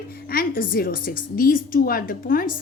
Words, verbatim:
and zero six. These two are the points